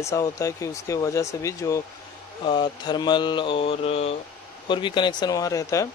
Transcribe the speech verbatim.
ऐसा होता है कि उसके वजह से भी जो थर्मल और और भी कनेक्शन वहाँ रहता है